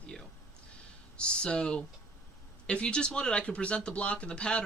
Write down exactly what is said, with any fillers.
you. So if you just wanted, I could present the block and the pattern